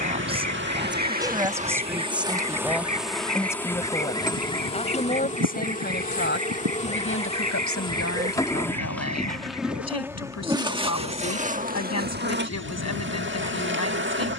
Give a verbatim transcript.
perhaps picturesque streets and people, and its beautiful women. The more of the same kind of talk, he began to cook up some yarn to tell in L A. He would attempt to pursue a policy against which it was evident that the United States